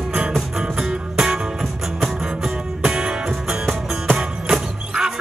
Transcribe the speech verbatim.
(no speech)